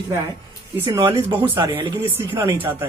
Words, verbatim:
रहा है, इसे नॉलेज बहुत सारे हैं लेकिन ये सीखना नहीं चाहता है।